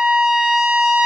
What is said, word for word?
(no speech)